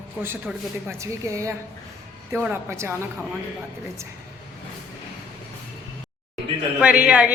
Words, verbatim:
ਕੁਛ ਥੋੜ੍ਹੇ ਬਹੁਤੇ ਬਚ ਵੀ ਗਏ ਆ ਤੇ ਹੁਣ ਆਪਾਂ ਚਾਹ ਨਾ ਖਾਵਾਂਗੇ ਬਾਅਦ ਦੇ ਵਿੱਚ। ਪਰੀ ਆ ਗਈ।